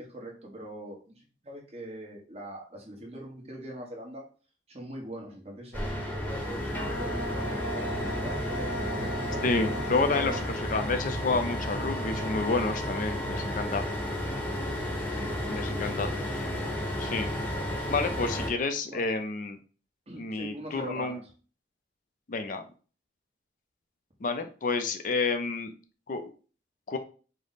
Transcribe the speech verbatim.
Es correcto, pero no sé si sabes que la, la selección de rugby, creo que de Nueva Zelanda, son muy buenos. Entonces, seguro que podría ser súper Sí, luego también los, los irlandeses juegan mucho al rugby, son muy buenos también, les encanta, les encanta. Sí, vale, pues si quieres, Vale. em, Sí, mi uno cero turno, ganas. venga, vale, pues em, cu- cu-